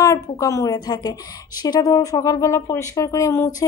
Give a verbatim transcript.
আর পোকা মরে থাকে। সেটা ধরো সকালবেলা পরিষ্কার করে মুছে